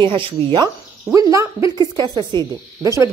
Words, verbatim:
شويه ولا بالكسكاسه سيدي باش ما